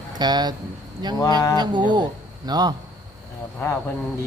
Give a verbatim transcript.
ก็ยังยังบูเนาะถ้าเพิ่นดี